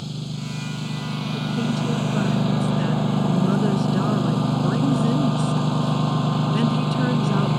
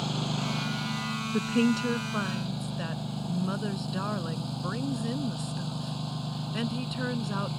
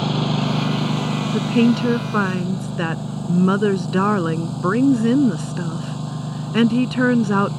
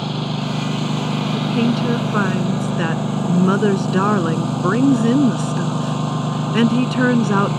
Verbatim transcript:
The painter finds that Mother's Darling brings in the stuff, and he turns out